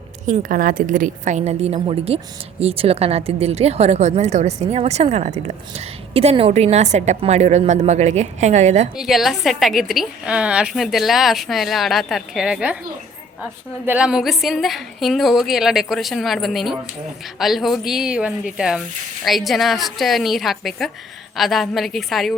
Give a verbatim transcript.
ಹಿಂಗೆ ಕಾಣತಿದ್ಲು ರೀ. ಫೈನಲಿ ನಮ್ಮ ಹುಡುಗಿ ಈಗ ಚಲೋ ಕಾಣತಿದ್ದಿಲ್ಲ ರೀ. ಹೊರಗೆ ಹೋದ್ಮೇಲೆ ತೋರಿಸ್ತೀನಿ, ಅವಾಗ ಚಂದ ಕಾಣತಿದ್ಲು. ಇದನ್ನು ನೋಡ್ರಿ ನಾ ಸೆಟಪ್ ಮಾಡಿರೋದು ಮದುಮಗಳಿಗೆ ಹೆಂಗಾಗ್ಯದ. ಈಗೆಲ್ಲ ಸೆಟ್ ಆಗೈತ್ರಿ. ಅರ್ಶನದ್ದೆಲ್ಲ ಅರ್ಶನ ಎಲ್ಲ ಆಡಾತಾರ ಕೆಳಗೆ. ಅರ್ಶನದ್ದೆಲ್ಲ ಮುಗಿಸಿಂದ ಹಿಂದೆ ಹೋಗಿ ಎಲ್ಲ ಡೆಕೋರೇಷನ್ ಮಾಡಿ ಬಂದೀನಿ. ಅಲ್ಲಿ ಹೋಗಿ ಒಂದಿಟ್ಟು ಐದು ಜನ ಅಷ್ಟು ನೀರು ಹಾಕ್ಬೇಕು. ಅದಾದ್ಮೇಲೆ ಈಗ ಸಾರಿ